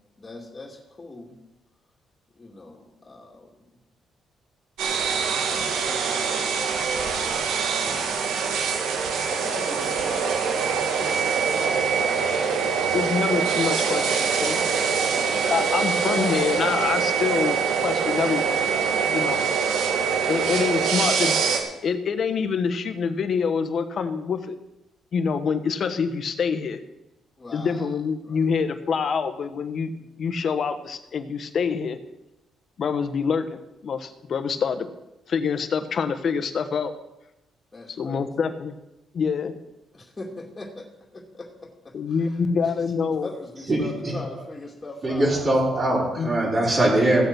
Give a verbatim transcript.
That's that's cool, you know. Um, There's never too much question. I, I'm from here, and I, I still question everything. You know, it, it ain't smart. To, it it ain't even the shooting the video is what comes with it. You know, when especially if you stay here, right. It's different when you, you here to fly out, but when you you show out and you stay here, brothers be lurking. Most brothers start to figuring stuff, trying to figure stuff out. That's so right. Most definitely, yeah. You, you gotta know. Figure stuff out. Figure stuff out. God, that's like, yeah.